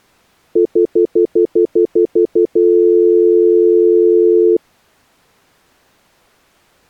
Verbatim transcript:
(no speech)